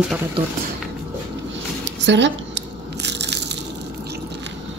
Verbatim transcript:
pakai tor. Sarap.